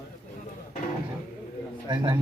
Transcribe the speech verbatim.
Sayın